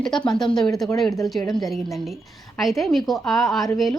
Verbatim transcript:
పంతొమ్మిదో విడత కూడా విడుదల చేయడం జరిగిందండి. అయితే మీకు ఆ ఆరు వేలు